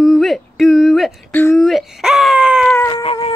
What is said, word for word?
Do it, do it, do it. Ah!